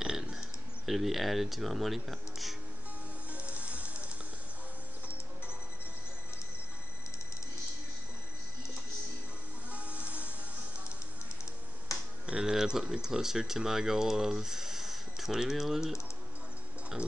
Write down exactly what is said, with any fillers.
and it'll be added to my money pouch. And it'll put me closer to my goal of twenty mil, is it?